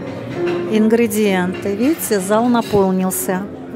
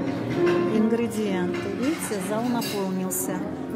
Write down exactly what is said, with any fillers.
Ингредиенты. Видите, зал наполнился.